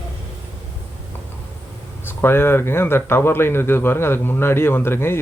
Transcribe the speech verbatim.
ஸ்கொயராக இருக்குங்க. அந்த டவர் லைன் இருக்குது பாருங்கள், அதுக்கு முன்னாடியே வந்துருங்க.